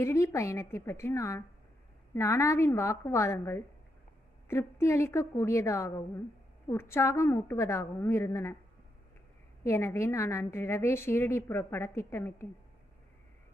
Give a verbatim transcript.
இறுதி பயணத்தை பற்றி நான் நானாவின் வாக்குவாதங்கள் திருப்தி அளிக்கக்கூடியதாகவும் உற்சாகமூட்டுவதாகவும் இருந்தன. எனவே நான் அன்றிரவே ஷீரடி புறப்பட திட்டமிட்டேன்.